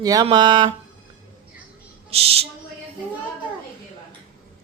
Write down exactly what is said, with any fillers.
યામાં